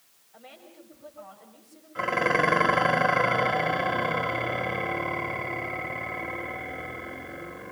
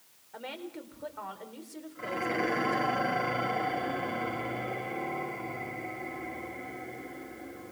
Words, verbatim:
A man who can put on a new suit of clothes.